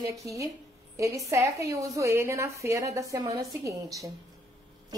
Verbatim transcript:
aqui, ele seca e uso ele na feira da semana seguinte.